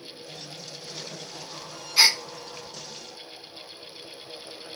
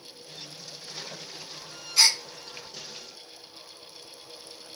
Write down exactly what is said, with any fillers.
(no speech)